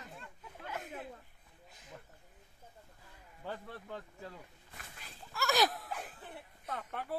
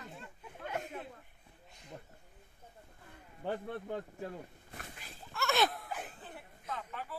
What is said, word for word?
बस बस बस चलो पापा को